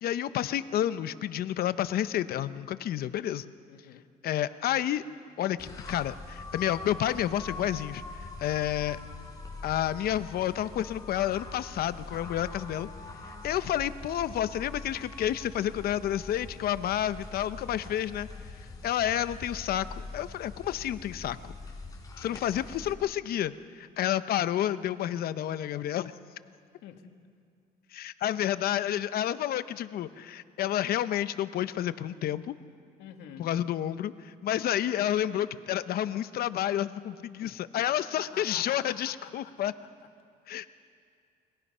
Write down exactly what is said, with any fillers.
E aí eu passei anos pedindo pra ela passar receita. Ela nunca quis, eu, beleza. É, aí, olha que, cara, minha, meu pai e minha avó são iguaizinhos. É, a minha avó, eu tava conversando com ela ano passado, com a minha mulher na casa dela. Eu falei, pô, vó, você lembra aqueles cupcakes que você fazia quando eu era adolescente, que eu amava e tal, nunca mais fez, né? Ela é, não tem o saco. Aí eu falei, ah, como assim não tem saco? Você não fazia porque você não conseguia. Aí ela parou, deu uma risada, olha, Gabriela. A verdade, ela falou que, tipo, ela realmente não pôde fazer por um tempo, uhum. por causa do ombro, mas aí ela lembrou que era, dava muito trabalho, ela ficou com preguiça. Aí ela só fechou a desculpa.